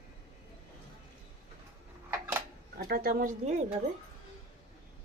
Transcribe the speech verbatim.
কাঁটা চামচ দিয়ে এভাবে